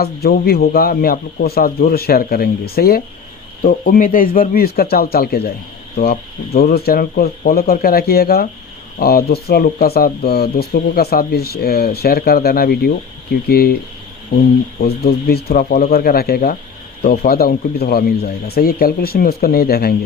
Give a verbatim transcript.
जो भी होगा मैं आप लोग को साथ जरूर शेयर करेंगे, सही है। तो उम्मीद है इस बार भी इसका चाल चल के जाए, तो आप जरूर चैनल को फॉलो करके रखिएगा और दूसरा लोग का साथ दोस्त लोगों का साथ भी शेयर कर देना वीडियो, क्योंकि उन उस दोस्त भी थोड़ा फॉलो करके रखेगा तो फ़ायदा उनको भी थोड़ा मिल जाएगा, सही है। कैलकुलेशन में उसका नहीं देखेंगे।